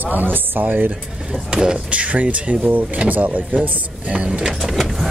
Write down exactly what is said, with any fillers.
On the side, the tray table comes out like this, and